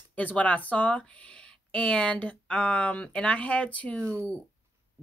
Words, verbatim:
is what I saw. And, um, and I had to